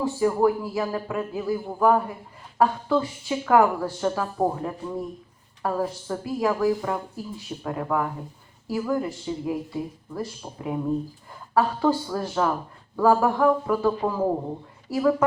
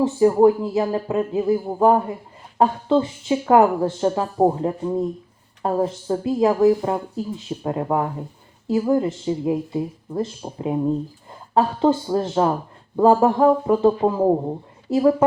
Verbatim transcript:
Сьогодні я не приділив уваги, а хтось чекав лише на погляд мій. Але ж собі я вибрав інші переваги, і вирішив я йти лиш по прямій. А хтось лежав, благав про допомогу, і випадав.